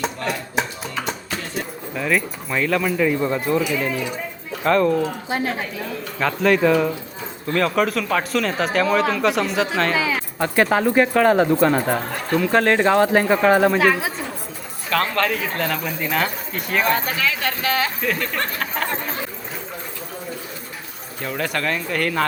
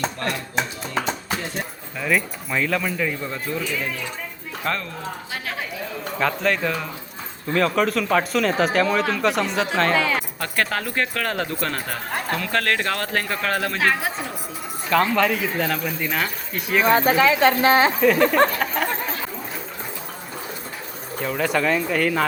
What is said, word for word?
अरे महिला मंडळी बघा जोर केल्याने काय हो घातलंय तर तुम्ही अकडसून पाठसून येतात त्यामुळे तुमका समजत नाही. अख्ख्या तालुक्यात कळाला दुकान आता तुमका लेट गावातल्यांका कळाला म्हणजे काम भारी घेतलं ना पण ती ना की शेक आता काय करणार एवढ्या सगळ्यांका हे ना